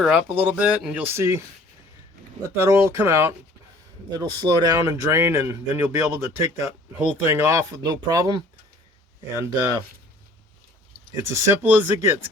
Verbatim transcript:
up a little bit and you'll see, let that oil come out. It'll slow down and drain, and then you'll be able to take that whole thing off with no problem. And uh, it's as simple as it gets.